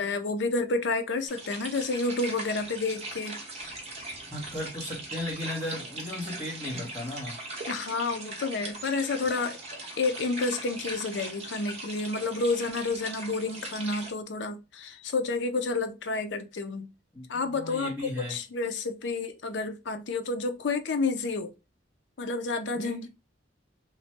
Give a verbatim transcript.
है वो भी घर पे ट्राई कर सकते हैं ना, जैसे यूट्यूब वगैरह पे देख के। हाँ कर तो सकते हैं, लेकिन अगर लेकिन उनसे पेट नहीं भरता ना। हाँ वो तो है, पर ऐसा थोड़ा एक इंटरेस्टिंग चीज़ हो जाएगी खाने के लिए, मतलब रोज़ाना रोज़ाना बोरिंग खाना, तो थोड़ा सोचा कि कुछ अलग ट्राई करती हूँ। आप हाँ बताओ, ये भी आपको है। कुछ रेसिपी अगर आती हो तो जो क्विक एंड ईजी हो, मतलब ज़्यादा नहीं, झंझट।